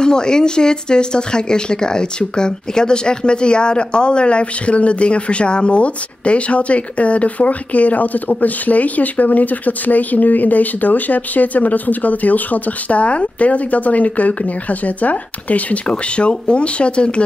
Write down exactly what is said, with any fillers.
allemaal in zit. Dus dat ga ik eerst lekker uitzoeken. Ik heb dus echt met de jaren allerlei verschillende dingen verzameld. Deze had ik uh, de vorige keren altijd op een sleetje. Dus ik ben benieuwd of ik dat sleetje nu in deze doos heb zitten. Maar dat vond ik altijd heel schattig staan. Ik denk dat ik dat dan in de keuken neer ga zetten. Deze vind ik ook zo ontzettend leuk.